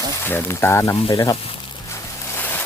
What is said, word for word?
เดี๋ยวลุงตานำไปแล้วครับ